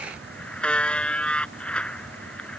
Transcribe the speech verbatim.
(no speech)